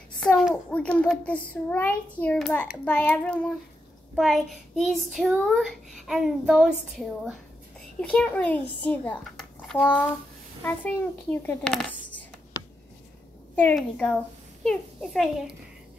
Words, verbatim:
So we can put this right here by, by everyone, by these two and those two. You can't really see the claw. I think you could just, there you go. Here, it's right here.